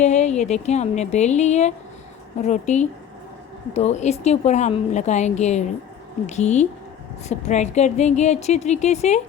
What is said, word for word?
है। ये देखें हमने बेल ली है रोटी, तो इसके ऊपर हम लगाएंगे घी, स्प्रेड कर देंगे अच्छे तरीके से।